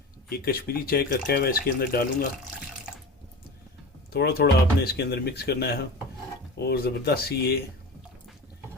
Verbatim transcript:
ये कश्मीरी चाय का कहवा इसके अंदर डालूँगा। थोड़ा थोड़ा आपने इसके अंदर मिक्स करना है और ज़बरदस्त सी ये